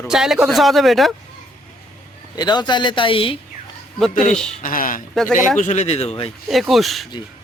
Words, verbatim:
চাইলে কত চাওয়া যাবে এটা? এটাও চাইলে তাই বত্রিশ। হ্যাঁ, একুশ হলে দিয়ে দেবো ভাই। একুশ? জি।